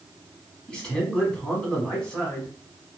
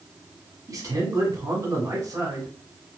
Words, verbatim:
He still lived on the light side.